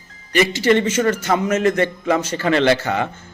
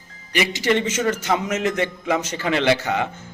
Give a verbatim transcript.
একটি টেলিভিশনের থাম্বনেইলে দেখলাম সেখানে লেখা